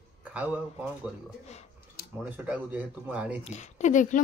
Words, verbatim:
खाऊ आ कौन कर मनुष्यटा को जेहेतु मुझे आनी